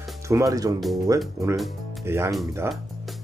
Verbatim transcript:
두 마리 정도의 오늘 양입니다.